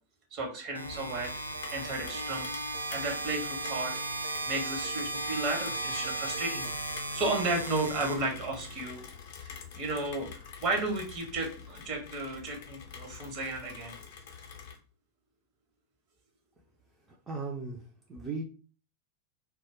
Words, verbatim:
Socks hidden somewhere inside its trunk, and that playful thought makes the situation feel lighter instead of frustrating. So on that note, I would like to ask you, you know, why do we keep check check the checking our phones again and again? Um, we